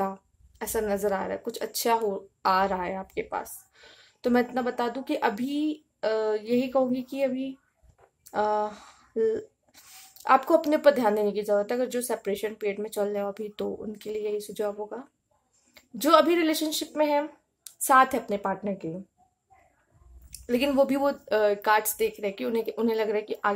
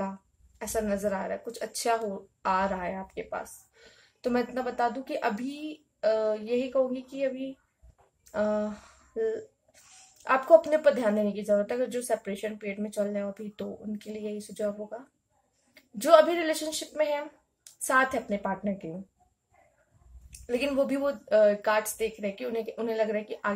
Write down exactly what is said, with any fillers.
ऐसा नजर आ रहा है, कुछ अच्छा हो आ रहा है आपके पास। तो मैं इतना बता दूं कि अभी आ, यही कहूंगी कि अभी आ, आपको अपने पर ध्यान देने की जरूरत है। अगर जो सेपरेशन पीरियड में चल रहे हो अभी, तो उनके लिए यही सुझाव होगा। जो अभी रिलेशनशिप में है, साथ है अपने पार्टनर के, लेकिन वो भी वो कार्ड्स देख रहे हैं कि उन्हें उन्हें लग रहा है कि